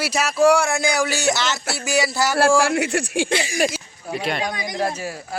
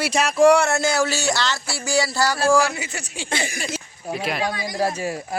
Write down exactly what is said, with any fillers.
ઠાકોર અને ઓલી આરતી બેન ઠાકોર